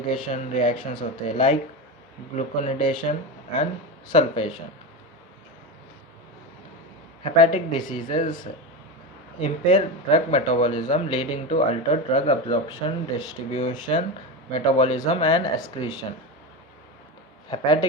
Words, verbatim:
Reactions होते हैं like ग्लूकोनेडेशन and sulphation. Hepatic diseases impair drug metabolism leading to altered drug absorption, distribution, metabolism and excretion. Hepatic